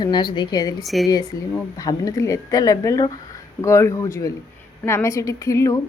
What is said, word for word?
ଛେନାରେ ଦେଇ ଖାଇଦେଲି ସିରି ଆସିଲି ମୁଁ ଭାବିନଥିଲି ଏତେ ଲେଭେଲ୍ର ଗହଳି ହେଉଛି ବୋଲି ମାନେ ଆମେ ସେଠି ଥିଲୁ